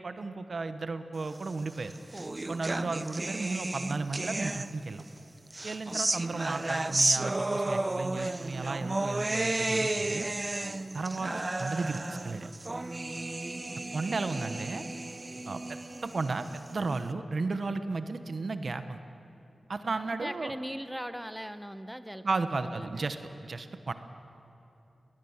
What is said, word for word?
పాటు ఇంకొక ఇద్దరు కూ కూడా ఉండిపోయారు. Oh, you ఓ నలుగురు, can ఐదుగురు ఉండిపోయారు. మిగిలిన ఒక పద్నాలుగు మందిలా మేము think ట్రెక్కింగ్‌కెళ్ళాం. వెళ్ళిన తర్వాత అందరం మాట్లాడుకొని, ఆ రోజు కోసం ఎక్స్‌ప్లెయిన్ చేసుకొని అలా వెళ్తూ, వెళ్తూ, వెళ్తూ తర్వాత కొండ దగ్గరికి తీసుకెళ్ళాడు. కొండ ఎలా ఉందంటే ఆహ్, పెద్ద కొండ, పెద్ద రాళ్ళు, రెండు రాళ్ళకి మధ్యన చిన్న గ్యాప్ ఉంది. అతను అన్నాడు, అంటే అక్కడ నీళ్ళు రావడం అలా ఏమన్నా ఉందా? కాదు, కాదు, జలపాతం కాదు. లాగా? జస్ట్ జస్ట్ కొండ.